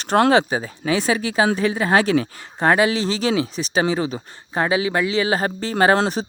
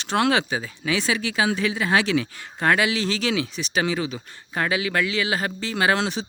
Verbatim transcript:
Strong ಆಗ್ತದೆ. ನೈಸರ್ಗಿಕ ಅಂತ ಹೇಳಿದರೆ ಹಾಗೆಯೇ, ಕಾಡಲ್ಲಿ ಹೀಗೇ ಸಿಸ್ಟಮ್ ಇರುವುದು. ಕಾಡಲ್ಲಿ ಬಳ್ಳಿಯೆಲ್ಲ ಹಬ್ಬಿ ಮರವನ್ನು ಸುತ್ತ